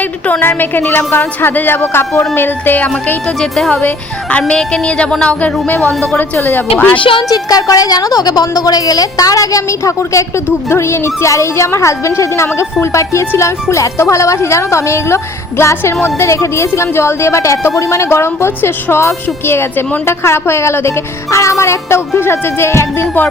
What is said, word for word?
একটু টোনার মেখে নিলাম, কারণ ছাদে যাব কাপড় মেলতে, আমাকেই তো যেতে হবে, আর মেয়েকে নিয়ে যাব না, ওকে রুমে বন্ধ করে চলে যাব। ভীষণ চিৎকার করে জানো তো ওকে বন্ধ করে গেলে। তার আগে আমি ঠাকুরকে একটু ধূপ ধরিয়ে নিচ্ছি। আর এই যে আমার হাজবেন্ড সেদিন আমাকে ফুল পাঠিয়েছিল, আমি ফুল এত ভালোবাসি জানো তো, আমি এগুলো গ্লাসের মধ্যে রেখে দিয়েছিলাম জল দিয়ে, বাট এত পরিমাণে গরম পড়ছে সব শুকিয়ে গেছে, মনটা খারাপ হয়ে গেল দেখে। আর আমার একটা অভ্যেস আছে যে একদিন পর